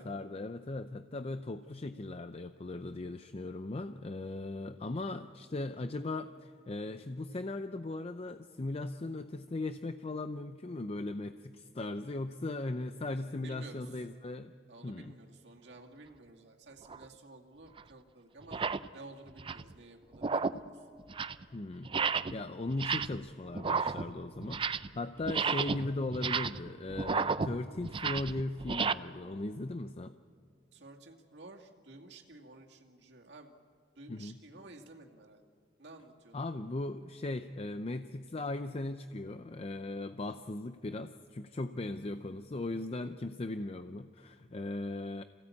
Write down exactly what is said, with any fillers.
Evet evet, hatta böyle toplu şekillerde yapılırdı diye düşünüyorum ben. Ee, ama işte acaba e, şimdi bu senaryoda bu arada simülasyonun ötesine geçmek falan mümkün mü, böyle Matrix tarzı, yoksa hani sadece Bilmiyoruz. simülasyondayız ve Ya onu hmm. bilmiyoruz. Son cevabını bilmiyoruz zaten. Sen simülasyon olduğunu kanıtladık ama ne olduğunu bilmiyoruz. Neye yapıldığını bilmiyoruz. Hmm. Ya onun için çalışmalar başlardı o zaman. Hatta şey gibi de olabilirdi. Ee, thirteenth Floor diye bir film vardı. Onu izledin mi sen? thirteenth Floor duymuş gibiyim on üçüncü. Abi Hı hı. duymuş gibiyim ama izlemedim herhalde. Ne anlatıyordu? Abi bu şey e, Matrix'le aynı sene çıkıyor. E, bahtsızlık biraz. Çünkü çok benziyor konusu. O yüzden kimse bilmiyor bunu. E,